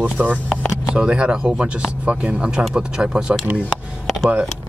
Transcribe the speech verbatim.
store. So they had a whole bunch of fucking, I'm trying to put the tripod so I can leave, but